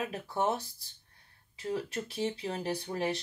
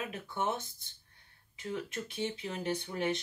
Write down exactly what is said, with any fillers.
the costs to, to keep you in this relationship.